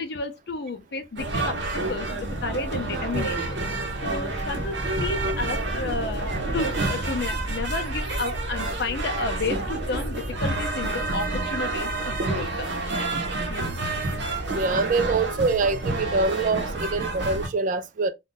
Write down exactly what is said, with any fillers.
Individuals to face big obstacles with courage and determination. Struggles teach us uh, to, to ne- never give up and find uh, ways to turn difficulties into opportunities for growth. Yeah, there's also, I think it unlocks hidden potential as well.